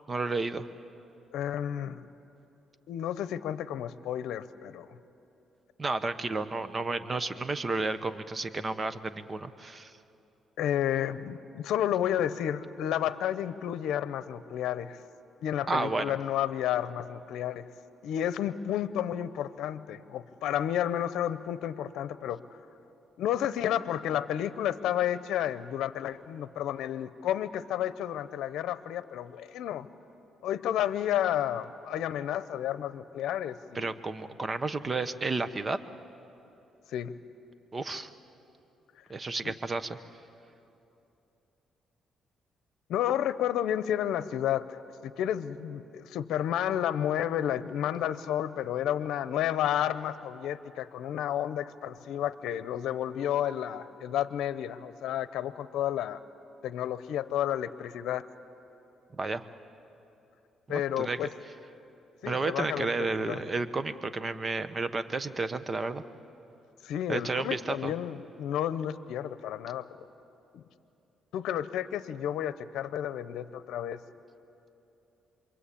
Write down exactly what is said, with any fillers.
No lo he leído. Em, no sé si cuenta como spoilers, pero No, tranquilo, no, no me, no, su- no me suelo leer cómics, así que no me vas a hacer ninguno. eh, solo lo voy a decir. La batalla incluye armas nucleares y en la Ah, película bueno. no había armas nucleares. Y es un punto muy importante, o para mí al menos era un punto importante, pero no sé si era porque la película estaba hecha en- durante la, no, perdón, el cómic estaba hecho durante la Guerra Fría, pero bueno, hoy todavía hay amenaza de armas nucleares y Pero como, con armas nucleares en la ciudad, sí. uff, eso sí que es pasarse. No recuerdo bien si era en la ciudad. Si quieres, Superman la mueve, la manda al sol, pero era una nueva arma soviética con una onda expansiva que los devolvió en la Edad Media. O sea, acabó con toda la tecnología, toda la electricidad. Vaya. Bueno, Pero tendré que, pues me sí, lo voy se a tener basa que en la leer el, película. el cómic porque me, me, me lo planteas interesante, la verdad. Sí, Le el echaré un cómic vistazo. también no, no es pierde para nada, pero tú que lo cheques y yo voy a checar V de Vendetta otra vez.